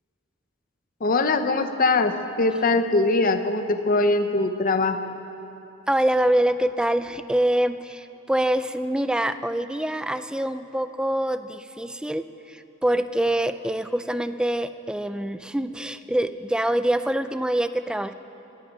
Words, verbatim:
Hola, ¿cómo estás? ¿Qué tal tu día? ¿Cómo te fue hoy en tu trabajo? Hola Gabriela, ¿qué tal? Eh, pues mira, hoy día ha sido un poco difícil porque eh, justamente em, ya hoy día fue el último día que trabajé